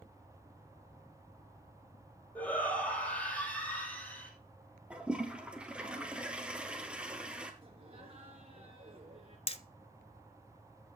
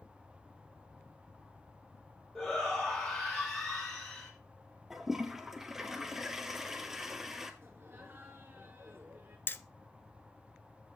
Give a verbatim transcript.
(no speech)